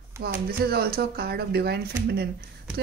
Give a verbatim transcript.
Wow, this is also a card of divine feminine. तो